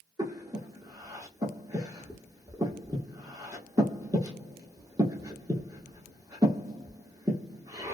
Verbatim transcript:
(no speech)